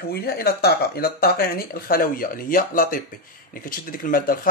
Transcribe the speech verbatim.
تحويلها الى الطاقه الى الطاقه يعني الخلويه اللي هي لا تي بي. يعني كتشد ديك الماده